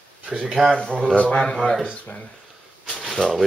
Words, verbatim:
Because you can't from all those vampires, man. So we